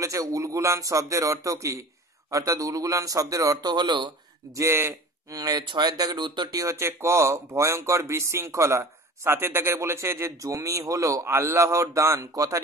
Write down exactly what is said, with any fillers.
বলেছে উলগুলান শব্দের অর্থ কি, অর্থাৎ উলগুলান শব্দের অর্থ হলো যে ছয়ের দাগের উত্তরটি হচ্ছে ক, ভয়ঙ্কর বিশৃঙ্খলা। সাতের দাগের বলেছে যে জমি হলো আল্লাহর দান, কথা